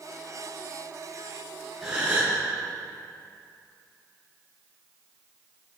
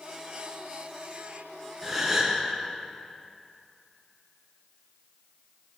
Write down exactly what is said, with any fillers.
(no speech)